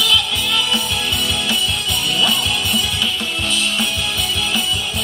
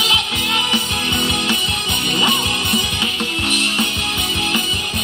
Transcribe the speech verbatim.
(no speech)